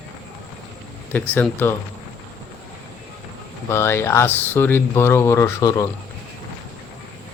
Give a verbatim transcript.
দেখছেন তো ভাই, আচরিত বড় বড় সরণ।